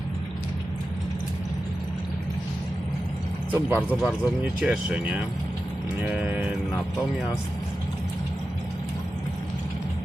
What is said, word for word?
Co bardzo, bardzo mnie cieszy, nie? Natomiast